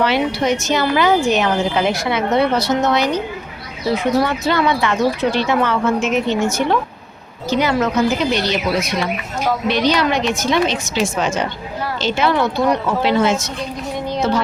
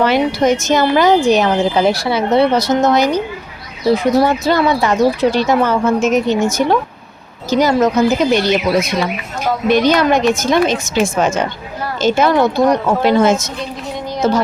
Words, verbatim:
Point হয়েছি আমরা যে আমাদের কালেকশন একদমই পছন্দ হয়নি। তো শুধুমাত্র আমার দাদুর চটিটা মা ওখান থেকে কিনেছিল, কিনে আমরা ওখান থেকে বেরিয়ে পড়েছিলাম। বেরিয়ে আমরা গেছিলাম এক্সপ্রেস বাজার, এটাও নতুন ওপেন হয়েছে। তো